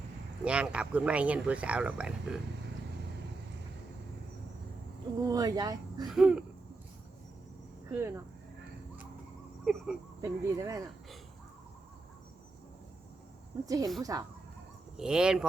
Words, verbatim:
ย่างกลับขึ้นมาเห็นผู้สาวแล้วบ้านโอ้ยยายคือเนาะเป็นดีได้ไหมเนาะมันจะเห็นผู้สาวเห็น